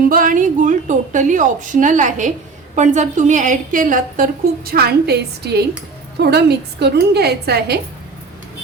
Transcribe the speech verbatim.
लिंब आणि गूळ टोटली ऑप्शनल आहे, पण जर तुम्ही ॲड केलात तर खूप छान टेस्ट येईल. थोडं मिक्स करून घ्यायचं आहे.